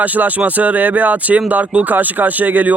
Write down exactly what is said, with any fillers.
Karşılaşması R B A Team Dark Bull karşı karşıya geliyor.